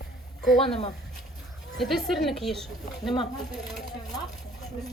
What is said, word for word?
Кого нема? Іди сирник їж. Нема.